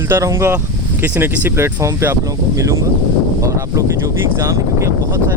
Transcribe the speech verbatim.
मिलता रहूँगा किसी न किसी प्लेटफॉर्म पे, आप लोगों को मिलूँगा और आप लोग के जो भी एग्ज़ाम है, क्योंकि अब बहुत सारे